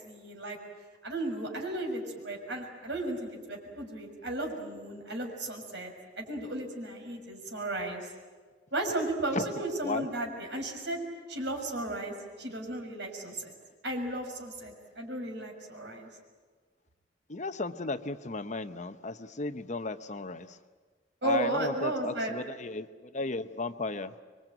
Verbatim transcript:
see, like I don't know, I don't know if it's weird, and I don't even think it's weird. People do it. I love the moon. I love the sunset. I think the only thing I hate is sunrise. Why some people? I was talking with someone what? that day, and she said she loves sunrise. She does not really like sunset. I love sunset. I don't really like sunrise. You know something that came to my mind now, as you said you don't like sunrise. Oh, I what, wanted what to ask you whether you're, whether you're a vampire.